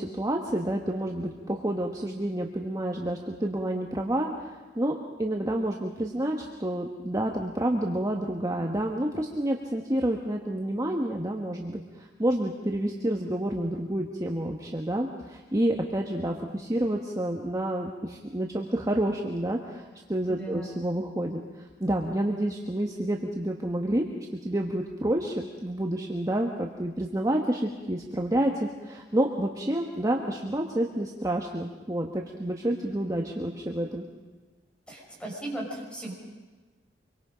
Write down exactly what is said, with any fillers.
ситуации, да, ты, может быть, по ходу обсуждения понимаешь, да, что ты была не права, но иногда можно признать, что да, там правда была другая, да, ну просто не акцентировать на этом внимание, да, может быть, может быть, перевести разговор на другую тему вообще, да, и опять же, да, фокусироваться на, на чем-то хорошем, да, что из этого всего выходит. Да, я надеюсь, что мои советы тебе помогли, что тебе будет проще в будущем, да, как-то и признавать ошибки, исправлять их, но вообще, да, ошибаться это не страшно, вот, так что большой тебе удачи вообще в этом. Спасибо. Всего.